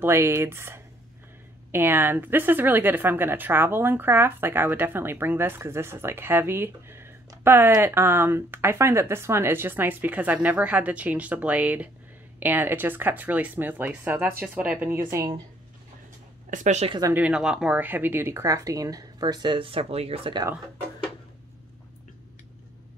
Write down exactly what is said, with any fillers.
blades. And this is really good if I'm going to travel and craft. Like I would definitely bring this because this is like heavy. But um, I find that this one is just nice because I've never had to change the blade and it just cuts really smoothly. So that's just what I've been using, especially because I'm doing a lot more heavy duty crafting versus several years ago.